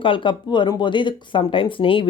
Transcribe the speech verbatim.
கால் cup வரும்போது இது sometimes நெய்